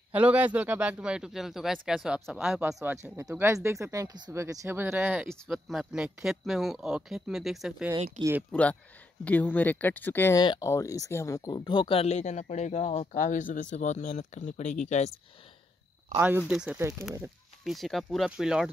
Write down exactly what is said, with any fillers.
Hello guys, welcome back to my YouTube channel. तो guys कैसे हो आप सब, आए पास तो आज है। तो गाइस देख सकते हैं कि सुबह के छः बज रहे हैं। इस वक्त मैं अपने खेत में हूँ और खेत में देख सकते हैं कि ये पूरा गेहूँ मेरे कट चुके हैं और इसके हमको ढोकर ले जाना पड़ेगा और काफ़ी सुबह से बहुत मेहनत करनी पड़ेगी गाइस। आज आप देख सकते हैं कि मेरे पीछे का पूरा प्लॉट